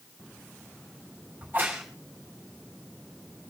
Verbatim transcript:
(no speech)